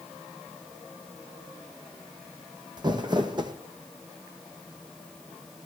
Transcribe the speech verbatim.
(no speech)